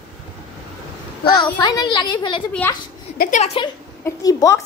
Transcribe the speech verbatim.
তো ফাইনালি লাগিয়ে ফেলেছে পিয়াস, দেখতে পাচ্ছেন একটি বক্স